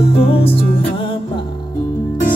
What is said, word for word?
supposed to